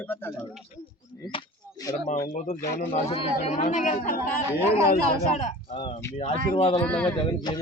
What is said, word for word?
మా ఒంగోలు జగన్ ఆశీర్వదించండి. మీ ఆశీర్వాదాలు ఉండగా జగన్